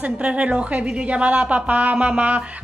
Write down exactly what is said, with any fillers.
entre relojes, videollamada a papá, a mamá,